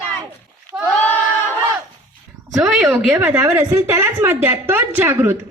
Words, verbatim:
जो योग्य पदावर असेल त्यालाच मत द्या, तोच जागृत.